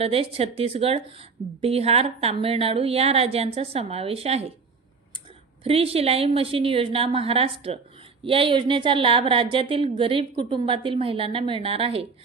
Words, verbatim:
प्रदेश, छत्तीसगड, बिहार, तामिळनाडू या राज्यांचा समावेश आहे। फ्री शिलाई मशीन योजना महाराष्ट्र या योजनेचा लाभ राज्यातील गरीब कुटुंबातील महिलांना मिळणार आहे।